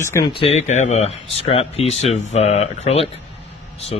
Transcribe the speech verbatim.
Just going to take, I have a scrap piece of uh, acrylic, so